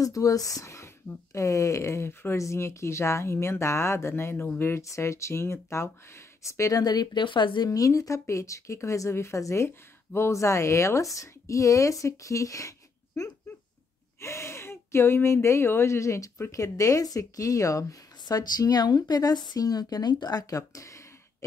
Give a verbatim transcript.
As duas é, florzinhas aqui já emendada, né, no verde certinho e tal, esperando ali pra eu fazer mini tapete. O que que eu resolvi fazer? Vou usar elas e esse aqui que eu emendei hoje, gente, porque desse aqui, ó, só tinha um pedacinho que eu nem... Aqui, ó.